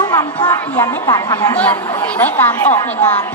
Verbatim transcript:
มันภาคเพียรในการทำงานในการออกในงาน